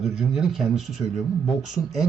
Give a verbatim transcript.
Cümlenin kendisi söylüyor bunu. Box'un en